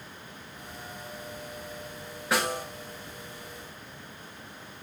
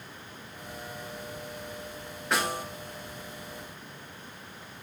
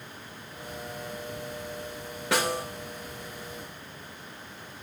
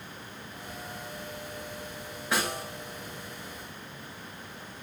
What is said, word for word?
(no speech)